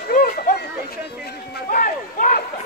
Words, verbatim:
Chuta, pode deixar, tem bicho mais. Vai, passa!